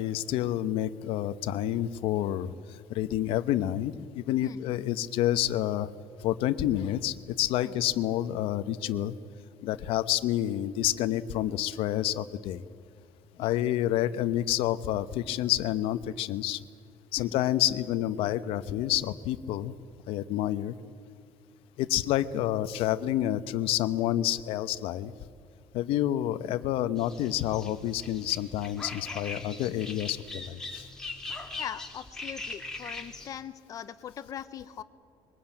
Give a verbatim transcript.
I still make uh, time for reading every night, even if uh, it's just uh, for twenty minutes. It's like a small uh, ritual that helps me disconnect from the stress of the day. I read a mix of uh, fictions and non-fictions, sometimes even uh, biographies of people I admire. It's like uh, traveling uh, through someone else's life. Have you ever noticed how hobbies can sometimes inspire other areas of your life? Yeah, absolutely. For instance, uh, the photography hobby.